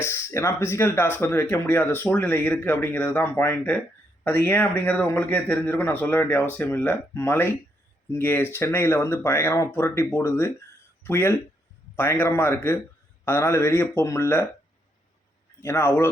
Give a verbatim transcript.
ஏன்னா physical task வந்து வைக்க முடியாத சூழ்நிலை இருக்குது அப்படிங்கிறது தான் பாயிண்ட்டு. அது ஏன் அப்படிங்கிறது உங்களுக்கே தெரிஞ்சிருக்கும், நான் சொல்ல வேண்டிய அவசியம் இல்லை. மழை இங்கே சென்னையில் வந்து பயங்கரமாக புரட்டி போடுது, புயல் பயங்கரமாக இருக்குது, அதனால் வெளியே போக முடியல. ஏன்னா அவ்வளோ